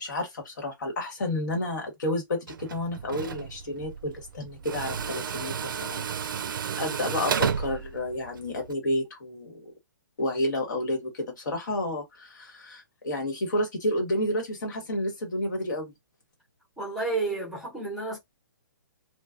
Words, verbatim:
مش عارفة بصراحة الأحسن إن أنا أتجوّز بدري كده وأنا في أوائل العشرينات والّا أستنى كده على التلاتينات مثلًا، أبدأ بقى أفكّر يعني أبني بيت و وعيلة وأولاد وكده. بصراحة يعني في فرص كتير قدّامي دلوقتي، بس أنا حاسة إن لسه الدنيا بدري أوي. والله بحُكم إن أنا